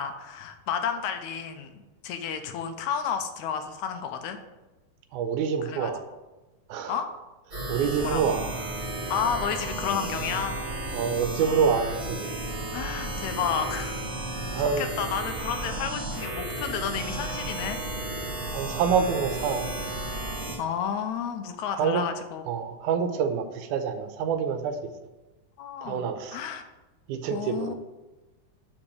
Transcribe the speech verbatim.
마당 달린 되게 좋은 타운하우스 들어가서 사는 거거든? 어, 우리 집 좋아. 그래가지고, 어? 우리 집 좋아. 뭐라고? 아, 너희 집이 그런 환경이야? 어, 옆집으로 와, 옆집에. 대박. 한, 좋겠다. 나는 그런 데 살고 싶은 게 목표인데 너는 이미 현실이네. 한 삼억이면 사. 아, 물가가 한국, 달라가지고. 어, 한국처럼 막 비싸지 않아. 삼억이면 살 수 있어. 아, 타운하우스. 이 층 집으로. 오,